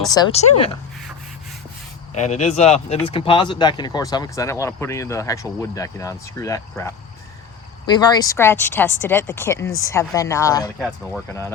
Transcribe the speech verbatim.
So too. Yeah. And it is uh it is composite decking, of course, because I didn't want to put any of the actual wood decking on. Screw that crap. We've already scratch tested it. The kittens have been uh oh, yeah, the cat's been working on it.